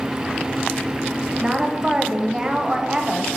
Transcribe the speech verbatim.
Not a further now or ever.